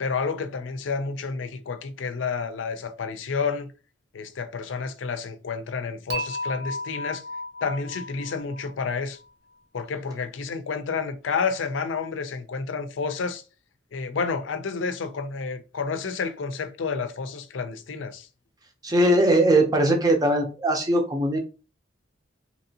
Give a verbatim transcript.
pero algo que también se da mucho en México aquí, que es la, la desaparición, este, a personas que las encuentran en fosas clandestinas, también se utiliza mucho para eso. ¿Por qué? Porque aquí se encuentran, cada semana, hombre, se encuentran fosas. Eh, bueno, antes de eso, con, eh, ¿conoces el concepto de las fosas clandestinas? Sí, eh, eh, parece que también ha sido común en